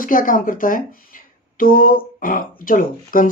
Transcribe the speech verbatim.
क्या काम करता है? तो चलो